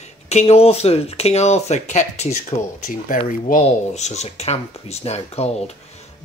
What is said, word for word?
King Arthur, King Arthur kept his court in Bury Walls, as a camp is now called.